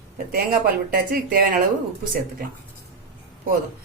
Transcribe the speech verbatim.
இப்போ தேங்காய் பால் விட்டாச்சு. தேவையான அளவு உப்பு சேர்த்துக்கலாம். போதும்.